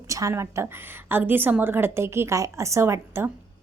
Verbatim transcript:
छान वाटतं. अगदी समोर घडतं आहे की काय असं वाटतं.